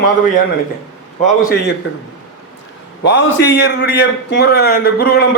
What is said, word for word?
மாதவையான்னு நினைக்கிறேன். வஉசி ஐயர் வஉசி ஐயருடைய குமர இந்த குருகுலம்